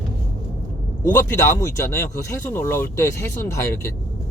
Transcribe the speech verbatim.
오가피 나무 있잖아요. 그 새순 올라올 때 새순 다 이렇게